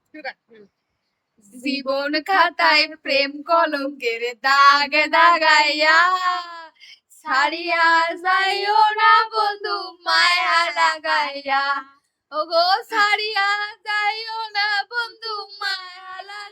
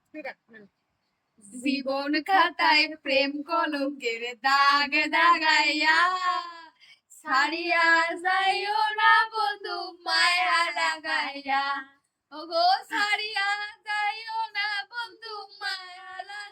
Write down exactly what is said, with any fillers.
জীবন খাতায় প্রেম কলঙ্কের দাগ দাগাইয়া ছাড়িয়া যাইও না বন্ধু মায়া লাগাইয়া, ওগো ছাড়িয়া যাইও না বন্ধু মায়া।